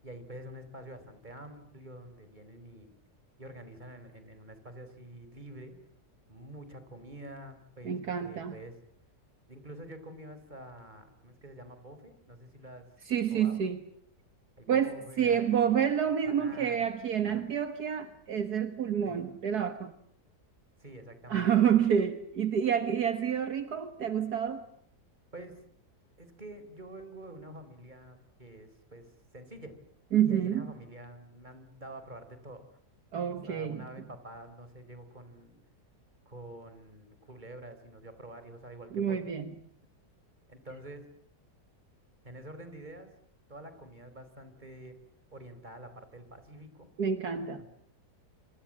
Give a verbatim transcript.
y ahí pues es un espacio bastante amplio donde vienen y, y organizan en, en, en un espacio así libre, mucha comida, pues, me encanta. Eh, pues, incluso yo he comido hasta, ¿cómo es que se llama? Bofe, no sé si lo has Sí, sí, probado. sí. Hay Pues como si comida vos ves lo mismo que empanada. aquí en Antioquia, es el Sí, pulmón de la vaca. sí, exactamente. Ah, ok. ¿Y, te- y ha, y ha sido rico? ¿Te ha gustado? Pues es que yo vengo de una familia que es pues sencilla y ahí en esa Ujú. familia me han dado a probar de todo. Ok. Hasta una vez mi papá, no sé, llegó con, con culebras y nos dio a probar y eso sabe igual que Muy pollo. bien. Entonces, en ese orden de ideas, toda la comida es bastante orientada a la parte del Pacífico. Me encanta.